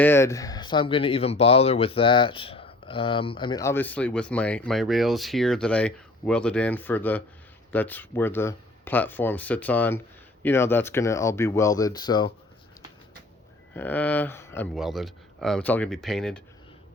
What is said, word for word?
If I'm going to even bother with that, um, I mean, obviously with my, my rails here that I welded in for the, that's where the platform sits on, you know, that's going to all be welded. So, uh, I'm welded. Um, it's all going to be painted.